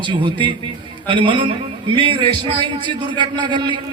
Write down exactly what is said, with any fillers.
होती आणि म्हणून मी रेश्माईंची दुर्घटना घडली